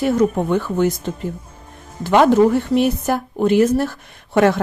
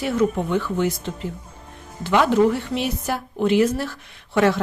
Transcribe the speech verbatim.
групових виступів. Два других місця у різних хореографічних